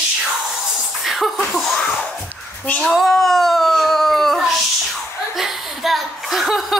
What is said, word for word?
Whoa!